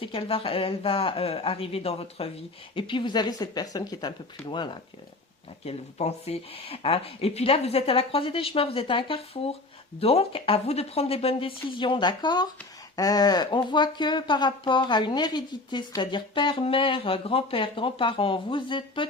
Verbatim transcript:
c'est qu'elle va, elle va euh, arriver dans votre vie. Et puis, vous avez cette personne qui est un peu plus loin, là, que, à laquelle vous pensez. Hein. Et puis là, vous êtes à la croisée des chemins, vous êtes à un carrefour. Donc, à vous de prendre des bonnes décisions, d'accord ? euh, On voit que par rapport à une hérédité, c'est-à-dire père, mère, grand-père, grands-parents, vous êtes peut-être